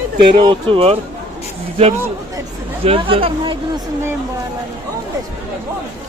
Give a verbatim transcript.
Dereotu var. Cebze, cebze. Ne kadar maydanozun neyin bu aralar? on beş milyon.